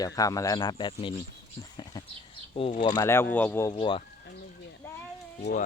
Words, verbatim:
เดี๋ยวข้าวมาแล้วนะครับแอดมินอู้วัวมาแล้ววัววัววัววัว